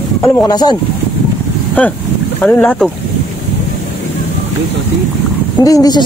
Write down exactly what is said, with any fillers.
Alam mo kung nasaan? Ha? Ano yung lahat to? Hindi, hindi siya